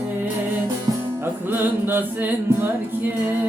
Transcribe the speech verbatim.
Aklımda sen varken